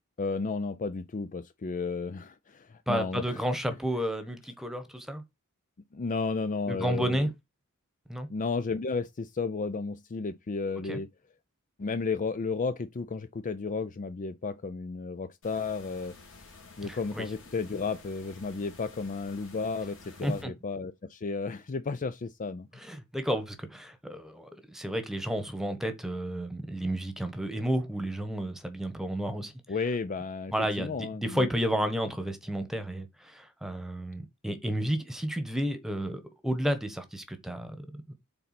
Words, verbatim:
Heu, non, non, pas du tout parce que, heu, Pas pas non. de grand chapeau, heu, multicolore, tout ça? Non, non, non, Le grand bonnet? heu, Non? non, j'aime bien rester sobre dans mon style et puis, heu, OK. les même les ro le rock et tout, quand j'écoutais du rock, je m'habillais pas comme une rockstar, heu, ou comme quand Oui. j'écoutais du rap, heu, je m'habillais pas comme un loubard et cetera. Je vais pas, heu, chercher, heu, je vais pas chercher ça, non. D'accord, parce que, heu, c'est vrai que les gens ont souvent en tête, heu, les musiques un peu emo où les gens, heu, s'habillent un peu en noir aussi. Oui, bah, Voilà, il y a des effectivement, hein, des fois, il peut y avoir un lien entre vestimentaire et hem et et musique. Si tu devais, heu, au-delà des artistes que tu as, heu